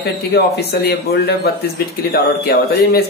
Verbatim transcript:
फिर ठीक है ऑफिशियल ये बोल्ड बत्तीस बिट के लिए डाउनलोड किया हुआ था। ये मैं